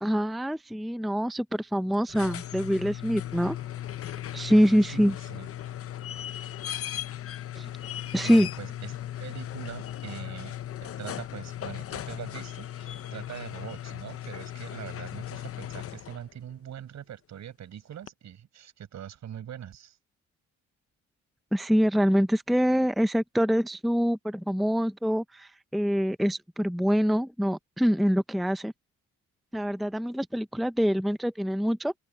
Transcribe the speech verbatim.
Ah, sí, no, súper famosa, de Will Smith, ¿no? Sí, sí, sí. Sí, Sí, pues esta película eh, trata, pues, bueno, tú te lo has visto, trata de robots, ¿no? Pero es que la verdad me gusta pensar que este man tiene un buen repertorio de películas y es que todas son muy buenas. sí, realmente es que ese actor es súper famoso, eh, es súper bueno, ¿no? En lo que hace. La verdad, a mí las películas de él me entretienen mucho.